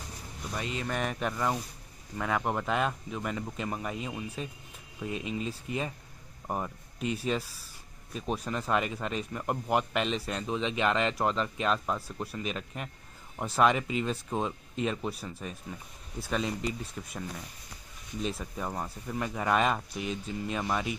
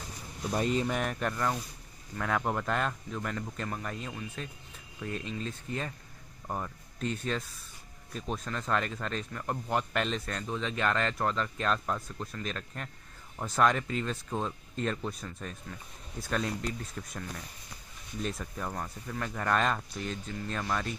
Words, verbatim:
तो भाई ये मैं कर रहा हूँ, मैंने आपको बताया जो मैंने बुकें मंगाई हैं उनसे। तो ये इंग्लिश की है और टी सी एस के क्वेश्चन है सारे के सारे इसमें, और बहुत पहले से हैं, दो हज़ार ग्यारह या चौदह के आसपास से क्वेश्चन दे रखे हैं और सारे प्रीवियस ईयर क्वेश्चन है इसमें। इसका लिंक भी डिस्क्रिप्शन में ले सकते हो वहाँ से। फिर मैं घर आया तो ये जिम में हमारी